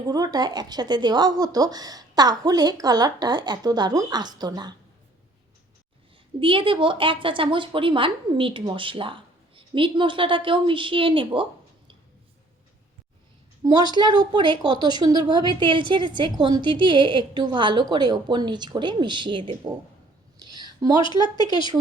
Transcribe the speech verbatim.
গুঁড়োটা একসাথে দেওয়া হতো তাহলে কালারটা এত দারুণ আসতো না। দিয়ে দেব এক চা চামচ পরিমাণ মিট মশলা। মিট মশলাটাকেও মিশিয়ে নেব। মশলার উপরে কত সুন্দরভাবে তেল ছেড়েছে, খুন্তি দিয়ে একটু ভালো করে ওপর নিচ করে মিশিয়ে দেব। মশলার থেকে